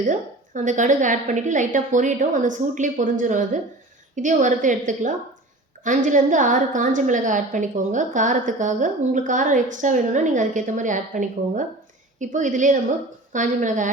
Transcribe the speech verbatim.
அந்த கடுகு ஆட் பண்ணிவிட்டு லைட்டாக பொரியட்டும். அந்த சூட்லேயே பொரிஞ்சிடும் அது. இதையும் வறுத்து எடுத்துக்கலாம். அஞ்சுலேருந்து ஆறு காஞ்ச மிளகாய் ஆட் பண்ணிக்கோங்க காரத்துக்காக. உங்களுக்கு காரம் எக்ஸ்ட்ரா வேணும்னா நீங்கள் அதுக்கேற்ற மாதிரி ஆட் பண்ணிக்கோங்க. இப்போது இதிலே நம்ம காஞ்ச மிளகாய்